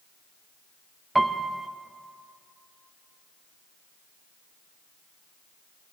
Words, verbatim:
(no speech)